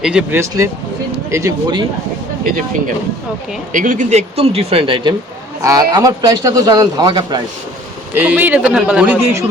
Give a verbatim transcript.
এই যে ব্রেসলেট, এই যে ঘড়ি, এই যে ফিঙ্গার, ওকে, এগুলো কিন্তু একদম ডিফারেন্ট আইটেম। আর আমার প্রাইসটা তো জানেন ধামাকা প্রাইস, এই ঘড়ি দিয়ে শুরু